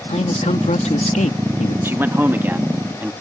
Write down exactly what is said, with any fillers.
plan has come for us to escape. She went home again.